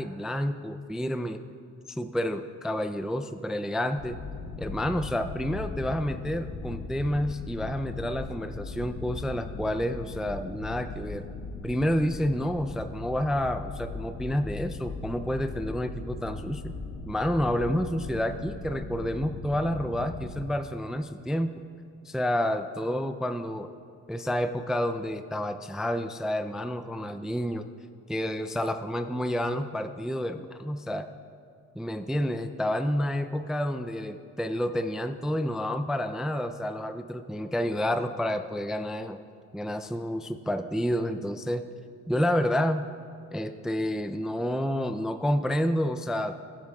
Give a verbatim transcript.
blanco, firme, súper caballeroso, súper elegante. Hermano, o sea, primero te vas a meter con temas y vas a meter a la conversación cosas las cuales, o sea, nada que ver. Primero dices, no, o sea, ¿cómo vas a, o sea, cómo opinas de eso? ¿Cómo puedes defender un equipo tan sucio? Hermano, no hablemos de suciedad aquí, que recordemos todas las robadas que hizo el Barcelona en su tiempo. O sea, todo cuando, esa época donde estaba Xavi, o sea, hermano, Ronaldinho, que, o sea, la forma en cómo llevaban los partidos, hermano, o sea, ¿me entiendes? Estaba en una época donde te, lo tenían todo y no daban para nada, o sea, los árbitros tenían que ayudarlos para poder ganar, ganar su- sus partidos, entonces, yo la verdad, este, no, no comprendo, o sea,